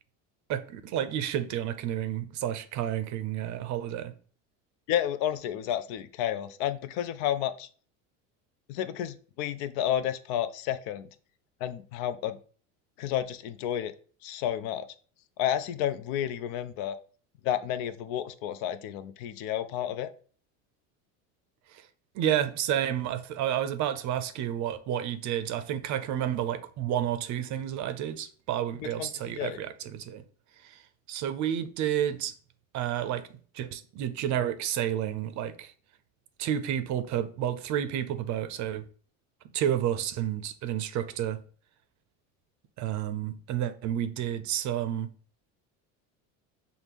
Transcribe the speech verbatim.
a, like you should do on a canoeing slash kayaking uh, holiday. Yeah, it was, honestly, it was absolute chaos, and because of how much, I think because we did the Ardèche part second, and how uh, because I just enjoyed it so much, I actually don't really remember that many of the water sports that I did on the P G L part of it. Yeah, same. I, th I was about to ask you what what you did. I think I can remember like one or two things that I did, but I wouldn't be Which able to ones tell did you you do? every activity. So we did uh like just your generic sailing, like two people per, well, three people per boat, so two of us and an instructor. Um, and then we did some.